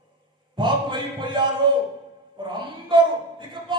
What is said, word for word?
పాపులైపోయారో వారందరూ ఇక